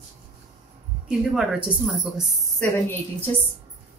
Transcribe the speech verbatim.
కింది బార్డర్ వచ్చేసి మనకు ఒక సెవెన్ ఎయిట్ ఇంచెస్